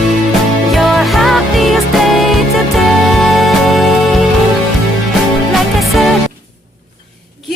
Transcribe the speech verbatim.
your happiest day today. Like I said,